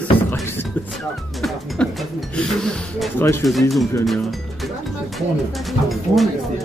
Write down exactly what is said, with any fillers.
Das reicht. Das reicht fürs Visum für ein Jahr. Vorne. Vorne ist die